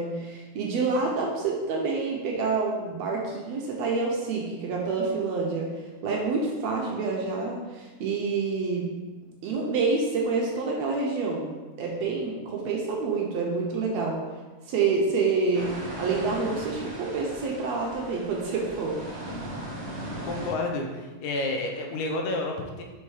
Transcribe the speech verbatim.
E de lá dá pra você também pegar um barquinho e você tá em Helsinki, que é a capital da Finlândia. Lá é muito fácil viajar e em um mês você conhece toda aquela região. É bem, compensa muito, é muito legal. Você, você, além da Rússia, acho que compensa você ir pra lá também, quando você for. Concordo. É, é, o legal da Europa é que tem,